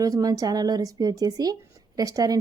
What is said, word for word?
ఈరోజు మన ఛానల్లో రెసిపీ వచ్చేసి రెస్టారెంట్